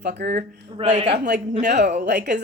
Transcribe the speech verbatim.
fucker. Right. Like, I'm like, no. Like, because